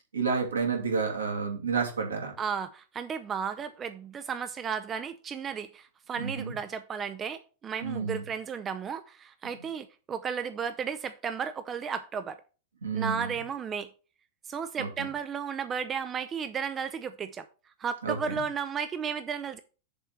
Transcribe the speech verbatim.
ఇలా ఎప్పుడైనా దిగా ఆహ్, నిరాశపడ్డారా? ఆ! అంటే బాగా పెద్ద సమస్య గాదు గానీ, చిన్నది. ఫన్నీది హుహు. కూడా చెప్పాలంటే, మేము ముగ్గురు హ్మ్. ఫ్రెండ్స్ ఉంటాము. అయితే ఒకళ్ళది బర్త్‌డే సెప్టెంబర్, ఒకళ్ళది అక్టోబర్. హ్మ్. నాదేమో మే. So, okay. సెప్టెంబర్‌లో ఉన్న బర్త్‌డే అమ్మాయికి ఇద్దరం కలిసి గిఫ్ట్ ఇచ్చాం. ఓకే. అక్టోబర్‌లో ఉన్న అమ్మాయికి మేమిద్దరం కలిసి